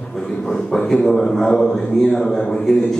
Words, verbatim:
Cualquier, cualquier gobernador de mierda, cualquier